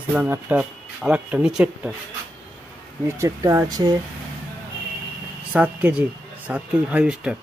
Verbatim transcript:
আসলাম একটা আর একটা নিচেরটা নিচেরটা আছে সাত কেজি সাত কেজি ফাইভ স্টার।